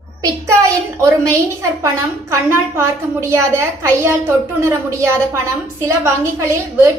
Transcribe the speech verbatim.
bitcoin ஒரு மெய்நிகர் பணம், கண்ணால் பார்க்க முடியாத, கையால் தொட்டுணர முடியாத பணம் சில வங்கிகளில்